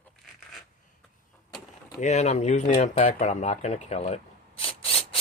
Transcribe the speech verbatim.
And I'm using the impact, but I'm not going to kill it.